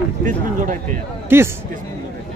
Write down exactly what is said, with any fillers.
तीस बिन जोड़ाते हैं। तीस